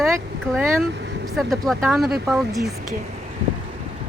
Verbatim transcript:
Це клен псевдоплатановий палдіски.